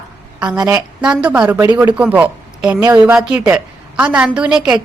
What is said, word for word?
അങ്ങനെ നന്ദു മറുപടി കൊടുക്കുമ്പോ എന്നെ ഒഴിവാക്കിയിട്ട് ആ നന്ദുവിനെ